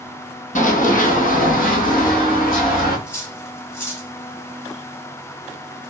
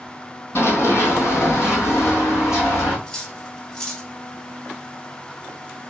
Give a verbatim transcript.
(no speech)